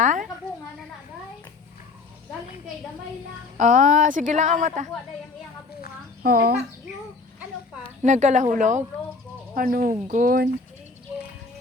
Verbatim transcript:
Ha? Nakabunga na na, guys. Galing kay damay lang. Ah, sige lang amat ah. Oo. Ano pa? Nagkalahulog? Hanugon.